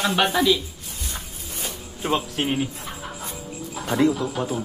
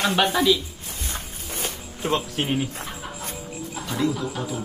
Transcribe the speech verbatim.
Kan ban tadi. Coba kesini nih. Tadi waktu waktu